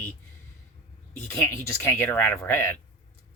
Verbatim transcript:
he, he can't, he just can't get her out of her head.